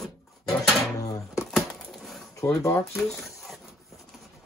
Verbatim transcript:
Russian uh, toy boxes.